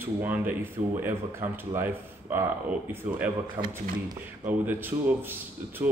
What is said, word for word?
to wonder if it will ever come to life, uh, or if it will ever come to be. But with the two of two